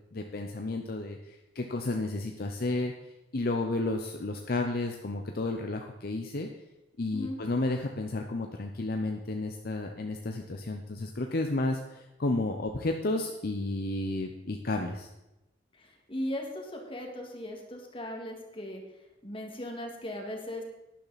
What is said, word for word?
de pensamiento de qué cosas necesito hacer y luego veo los, los cables, como que todo el relajo que hice y pues no me deja pensar como tranquilamente en esta, en esta situación. Entonces creo que es más como objetos y, y cables. Y estos objetos y estos cables que mencionas que a veces